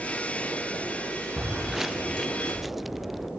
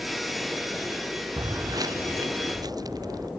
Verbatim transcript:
(no speech)